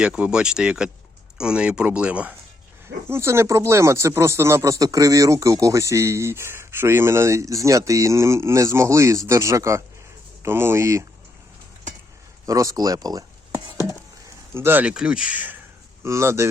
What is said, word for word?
Як ви бачите, яка у неї проблема. Ну це не проблема, це просто-напросто криві руки у когось, і, що іменно зняти її не змогли з держака, тому і розклепали. Далі ключ на дев'ять.